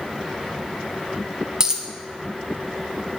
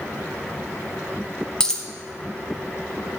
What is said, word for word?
(no speech)